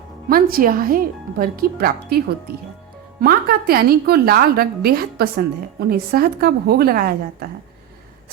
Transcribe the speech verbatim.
मन चाहे भर की प्राप्ति होती है। माँ कात्यायनी को लाल रंग बेहद पसंद है। उन्हें शहद का भोग लगाया जाता है।